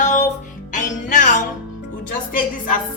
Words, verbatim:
And now we'll just take this aside.